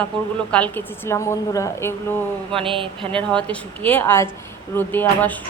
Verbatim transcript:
কাপড়গুলো কাল কেচেছিলাম বন্ধুরা, এগুলো মানে ফ্যানের হাওয়াতে শুকিয়ে আজ রোদে আবার